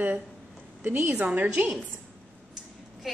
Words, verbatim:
the, the knees on their jeans.